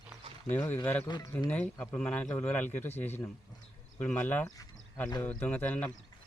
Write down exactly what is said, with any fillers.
మేము ఇదివరకు దున్నాయి, అప్పుడు మా నాన్నలో ఉలవలు అలికేట్టు చేసినాం. ఇప్పుడు మళ్ళీ వాళ్ళు దొంగతనం